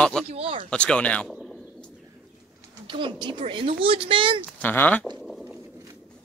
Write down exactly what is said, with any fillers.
I think you are. Let's go now. We're going deeper in the woods, man? Uh-huh.